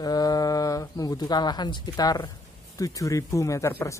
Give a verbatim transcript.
uh, membutuhkan lahan sekitar tujuh ribu meter persegi.